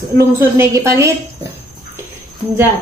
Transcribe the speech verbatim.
lungsod na gipalit. Ja,